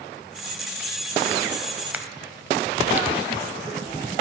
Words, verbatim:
(no speech)